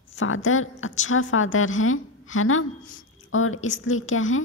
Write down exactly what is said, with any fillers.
father अच्छा father है है ना, और इसलिए क्या है